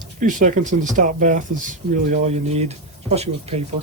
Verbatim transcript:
A few seconds in the stop bath is really all you need, especially with paper.